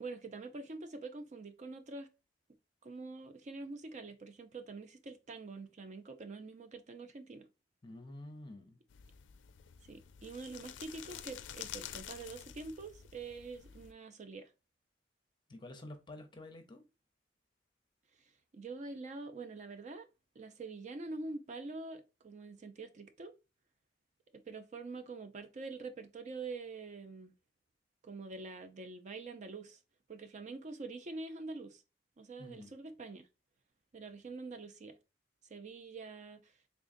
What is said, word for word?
Bueno, es que también, por ejemplo, se puede confundir con otros como géneros musicales. Por ejemplo, también existe el tango en flamenco, pero no es el mismo que el tango argentino. Mm. Sí, y uno de los más típicos, que es el compás de doce tiempos, es una solía. ¿Y cuáles son los palos que bailas tú? Yo he bailado, bueno, la verdad, la sevillana no es un palo como en sentido estricto, pero forma como parte del repertorio de como de la, del baile andaluz, porque el flamenco su origen es andaluz, o sea, uh-huh. del sur de España, de la región de Andalucía, Sevilla,